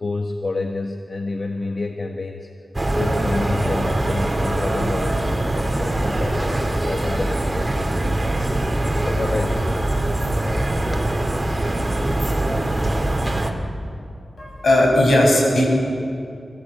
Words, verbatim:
schools, colleges, and even media campaigns use artificial intelligence to better That's what I think. Uh, yes, it